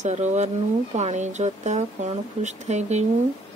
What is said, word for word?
સરોવરનું પાણી જોતા કોણ ખુશ થઈ ગયું?